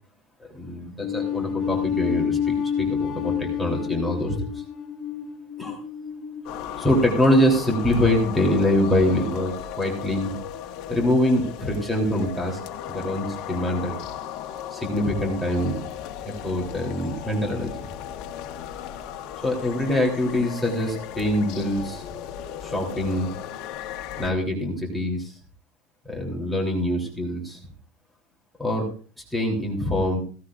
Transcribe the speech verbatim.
And that's a wonderful topic you you speak speak about about technology and all those things. So technology has simplified daily life by you know, quietly removing friction from tasks that once demanded significant time, effort, and mental energy. So everyday activities such as paying bills, shopping, navigating cities, and learning new skills, or staying informed